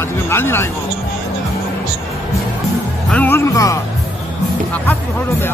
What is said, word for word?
아, 지금 난리나 이거. 아니, 오십니까? 아, 파스가 서울인데